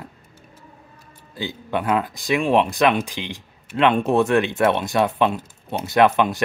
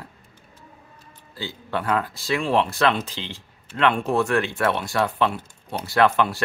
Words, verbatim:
诶，把它先往上提，让过这里，再往下放，往下放下。